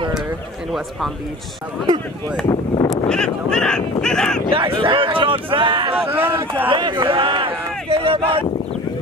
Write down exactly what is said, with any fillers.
We're in West Palm Beach. Look at the play. Hit him! Hit him! Hit him! Good job, Zach! Good job, Zach!